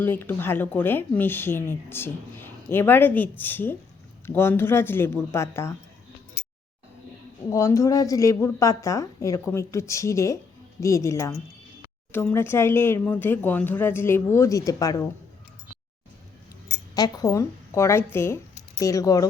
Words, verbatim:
একটু ভালো করে মিশিয়ে নিচ্ছি। এবারে দিচ্ছি গন্ধরাজ লেবুর পাতা। গন্ধরাজ লেবুর পাতা এরকম একটু ছিঁড়ে দিয়ে দিলাম। তোমরা চাইলে এর মধ্যে গন্ধরাজ লেবুও দিতে পারো। এখন কড়াইতে তেল গরম